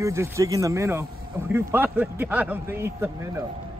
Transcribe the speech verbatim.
We were just jigging the minnow, and we finally got him to eat the minnow.